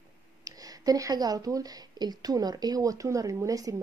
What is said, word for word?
تاني حاجه على طول التونر. ايه هو التونر المناسب